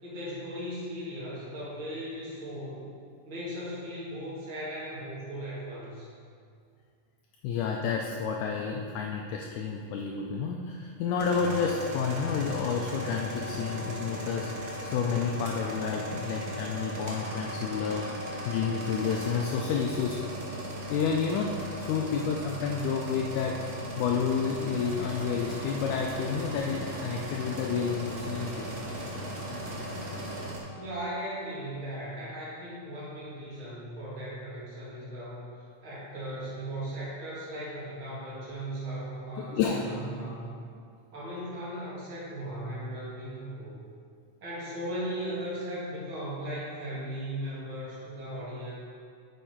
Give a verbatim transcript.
In the story serious, the way it is shown makes us feel both sad and hopeful at once. Yeah, that's what I find interesting in Bollywood. You know, it's not about just fun. You know, it's also dramatic scene which makes us so many part of life, like family bond, friends who love, dreamy failures, and social issues. Even you know, true people sometimes joke with that Bollywood is unrealistic, but I feel you know, that it's connected with the real emotions. Yeah, I agree with that. And I think one big reason for that connection is the actors, because actors like Amitabh Bachchan, Shah Rukh Khan, Salman Khan, Amir Khan, Akshay Kumar, and Ranbir Kapoor, and so many others have become like family members to the audience.